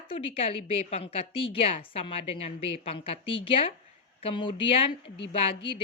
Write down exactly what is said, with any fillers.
satu dikali B pangkat tiga sama dengan B pangkat tiga, kemudian dibagi